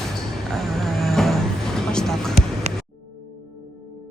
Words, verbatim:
Ось так.